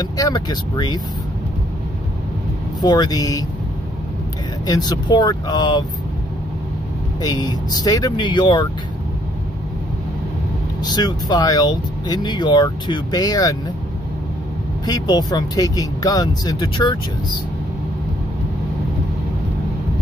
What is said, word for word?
an amicus brief for the in support of a state of New York suit filed in New York to ban people from taking guns into churches.